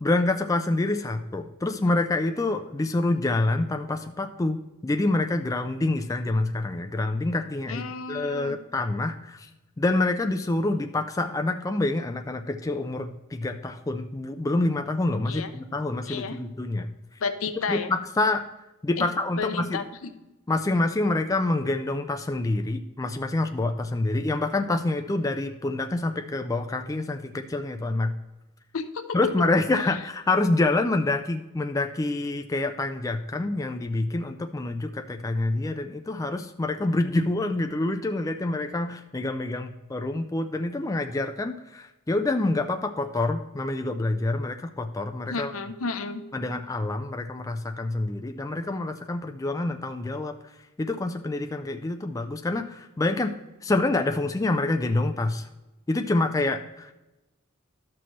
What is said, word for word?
berangkat sekolah sendiri satu. Terus mereka itu disuruh jalan tanpa sepatu. Jadi mereka grounding istilah zaman sekarang ya. Grounding kakinya itu ke Hmm. tanah. Dan mereka disuruh dipaksa anak, kamu bayangin anak-anak kecil umur tiga tahun, bu- belum lima tahun loh, masih Iya, tiga tahun, masih iya. lucu-lucunya. Itu Batita ya. dipaksa dipaksa Eh, untuk masih Batita. masing-masing mereka menggendong tas sendiri, masing-masing harus bawa tas sendiri, yang bahkan tasnya itu dari pundaknya sampai ke bawah kaki saking kecilnya itu anak. Terus mereka harus jalan mendaki mendaki kayak tanjakan yang dibikin untuk menuju ke T K-nya dia, dan itu harus mereka berjuang gitu. Lucu ngeliatnya mereka megang-megang rumput, dan itu mengajarkan ya udah nggak apa-apa kotor, namanya juga belajar. Mereka kotor, mereka Mm-mm, mm-mm. dengan alam, mereka merasakan sendiri, dan mereka merasakan perjuangan dan tanggung jawab. Itu konsep pendidikan kayak gitu tuh bagus, karena bayangkan sebenarnya nggak ada fungsinya mereka gendong tas. Itu cuma kayak